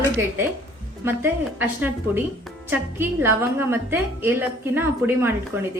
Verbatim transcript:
ಆಲೂಗೆಡ್ಡೆ ಮತ್ತೆ ಅರಿಶಿನದ ಪುಡಿ, ಚಕ್ಕಿ, ಲವಂಗ ಮತ್ತೆ ಏಲಕ್ಕಿನ ಪುಡಿ ಮಾಡಿಟ್ಕೊಂಡಿದ್ದೀನಿ.